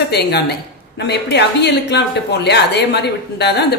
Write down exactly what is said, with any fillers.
தேங்காய் எண்ணெய் நம்ம எப்படி அவியலுக்குலாம் விட்டுப்போம் இல்லையா, அதே மாதிரி விட்டுண்டா தான் அந்த